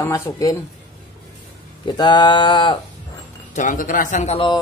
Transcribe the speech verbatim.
masukin. Kita jangan kekerasan kalau